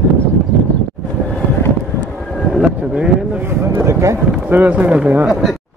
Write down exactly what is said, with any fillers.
Lắc thử thế nó... Được cái? Sơ sơ sơ